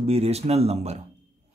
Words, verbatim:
be rational number.